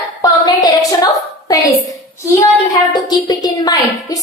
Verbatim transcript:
permanent erection of penis. Here you have to keep it in mind. It's